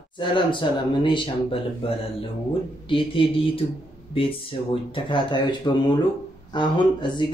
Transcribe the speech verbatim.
ሰላም ሰላም እኔ ሻምበል እባላለሁ ውድ የቴዲ ዩቲዩብ ቤተሰቦች ተከታታዮች በሙሉ አሁን እዚህ